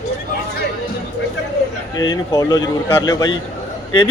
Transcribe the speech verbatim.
ਤੇ ਇਹਨੂੰ ਫੋਲੋ ਜ਼ਰੂਰ ਕਰ ਲਿਓ ਬਾਈ।